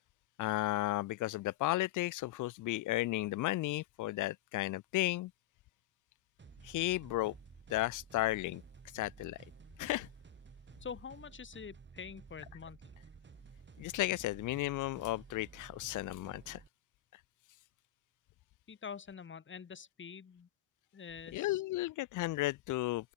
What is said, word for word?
uh, because of the politics of who's be earning the money for that kind of thing. He broke the Starlink satellite. So how much is he paying for it monthly? Just like I said, minimum of three thousand a month. three thousand a month, and the speed You'll, is you'll get one hundred to